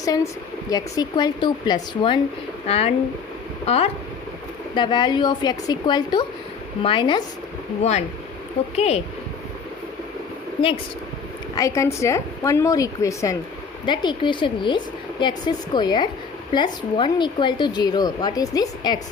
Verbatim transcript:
since x equal to plus one and or the value of x equal to minus one. Okay. Next, I consider one more equation. That equation is x squared plus one equal to zero. What is this? X.